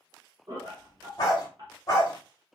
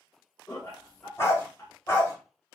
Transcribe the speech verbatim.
(no speech)